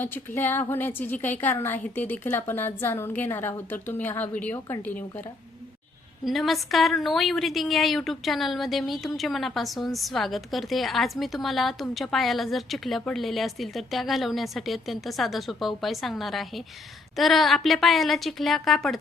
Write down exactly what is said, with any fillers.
चिखल्या होण्याची जी काही कारण आहे ते देखील आपण आज जाणून घेणार आहोत, तर तुम्ही हा व्हिडिओ कंटिन्यू करा। नमस्कार, नो एव्हरीथिंग या यूट्यूब चॅनलमध्ये मी तुमचे मनापासून स्वागत करते। आज मी तुम्हाला तुमच्या पायाला जर चिखल्या पडलेल्या असतील तर त्या घालवण्यासाठी अत्यंत साधा सोपा उपाय सांगणार आहे। तर आपल्या पायाला चिखल्या का पडतात